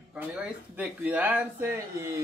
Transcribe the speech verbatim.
Conmigo hay de cuidarse y